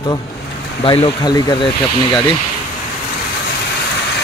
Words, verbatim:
तो भाई लोग खाली कर रहे थे अपनी गाड़ी।